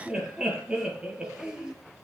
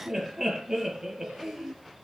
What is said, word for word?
(no speech)